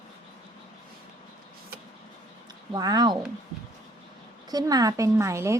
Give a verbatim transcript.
ว้าวขึ้นมาเป็นหมายเลข